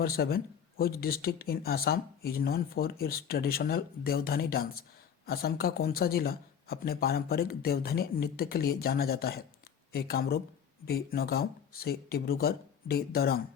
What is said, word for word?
Number seven. Which district in Assam is known for its traditional Devdhani dance? Assam का कौन सा जिला अपने पारंपरिक देवधनी नृत्य के लिए जाना जाता है? ए कामरूप, बी नौगांव, सी डिब्रूगढ़, डी दरंग।